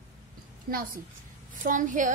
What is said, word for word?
Now see, from here